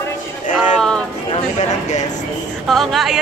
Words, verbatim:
And um, marami ka ng guests. Oo nga, ayan.